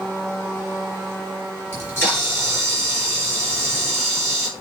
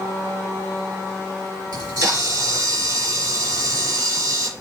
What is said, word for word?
(no speech)